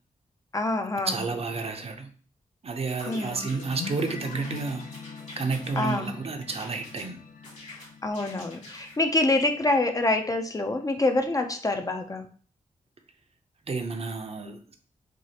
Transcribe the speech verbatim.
ఆహా! చాలా బాగా రాశాడు. అది ఆహ్, ఆ హ్మ్. సీన్ ఆ స్టోరీకి తగ్గట్టుగా కనెక్ట్ అవ్వడం వల్ల ఆ! కూడా అది చాలా హిట్ అయింది. అవునవును. మీకు ఈ లిరిక్ రై రైటర్స్‌లో మీకెవరు నచ్చుతారు బాగా? అంటే మన